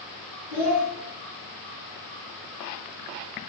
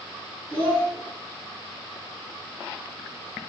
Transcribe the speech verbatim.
Yeah.